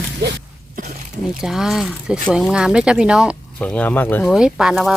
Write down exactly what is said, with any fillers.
นี่จ้าสวยๆงามด้วยจ้าพี่น้องสวยงามมากเลยโอ้ยปานเอา